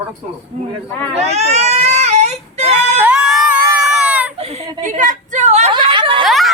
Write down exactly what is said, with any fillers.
ঠিক আছে।